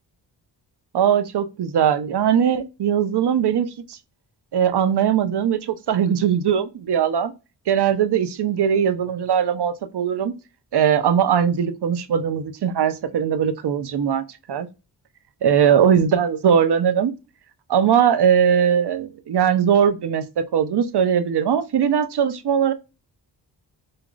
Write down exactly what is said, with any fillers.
Aa, çok güzel. Yani yazılım benim hiç e, anlayamadığım ve çok saygı duyduğum bir alan. Genelde de işim gereği yazılımcılarla muhatap olurum. E, ama aynı dili konuşmadığımız için her seferinde böyle kıvılcımlar çıkar. E, o yüzden zorlanırım. Ama e, yani zor bir meslek olduğunu söyleyebilirim. Ama freelance çalışma olarak